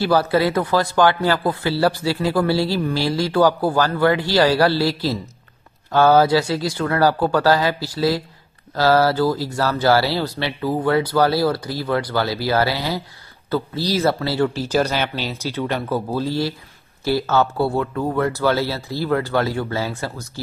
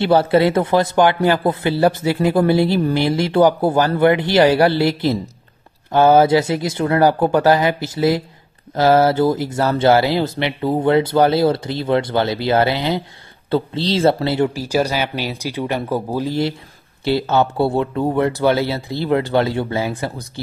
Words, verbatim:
की बात करें तो फर्स्ट पार्ट में आपको फिलअप्स देखने को मिलेगी। मेनली तो आपको वन वर्ड ही आएगा, लेकिन आ, जैसे कि स्टूडेंट आपको पता है पिछले आ, जो एग्जाम जा रहे हैं उसमें टू वर्ड्स वाले और थ्री वर्ड्स वाले भी आ रहे हैं। तो प्लीज़ अपने जो टीचर्स हैं अपने इंस्टीट्यूट हैं उनको बोलिए कि आपको वो टू वर्ड्स वाले या थ्री वर्ड्स वाले जो ब्लैंक्स हैं उसकी